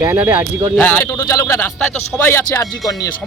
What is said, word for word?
ব্যানারে আরজিকর নিয়ে টোটো চালকরা রাস্তায় তো সবাই আছে আরজিকর নিয়ে।